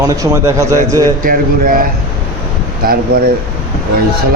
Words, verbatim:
অনেক সময় দেখা যায় যে তারপরে